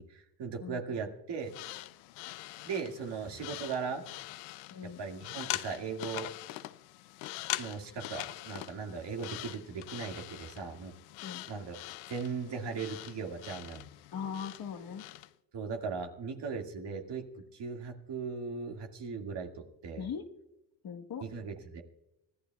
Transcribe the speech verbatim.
独学やって、でその仕事柄やっぱり日本ってさ、英語の資格なんかなんだろう、英語できるとできないだけでさ、もうなんだろう、全然入れる企業がちゃうのよ。ああ、そうね。そうだからにかげつでトイックきゅうひゃくはちじゅうぐらい取って、何すごい。にかげつで